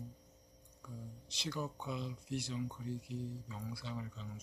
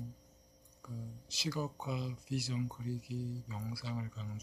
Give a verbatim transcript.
그 시각화 비전 그리기 명상을 강조